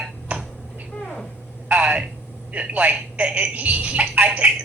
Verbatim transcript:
uh, like, he, he, I think